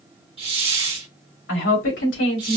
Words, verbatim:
I hope it contains